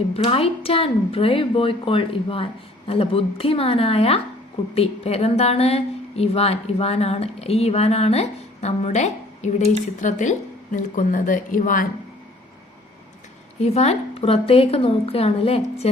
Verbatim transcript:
Bright and Brave boy call Ivan. നല്ല ബുദ്ധിമാനായ കുട്ടി. പേരെന്താണ്? ഇവാൻ. ഇവാനാണ് ഈ ഇവാനാണ് നമ്മുടെ ഇവിടെ ഈ ചിത്രത്തിൽ നിൽക്കുന്നത്. ഇവാൻ ഇവാൻ പുറത്തേക്ക് നോക്കുകയാണ് അല്ലേ?